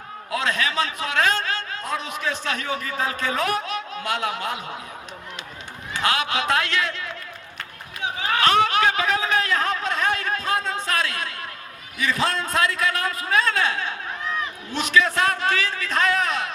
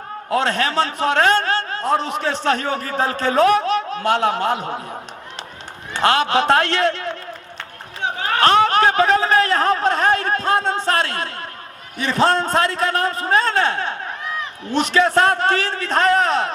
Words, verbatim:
और हेमंत सोरेन और उसके सहयोगी दल के लोग माला माल हो गया। आप बताइए, आपके बगल में यहाँ पर है इरफान अंसारी। इरफान अंसारी का नाम सुने ना? उसके साथ तीन विधायक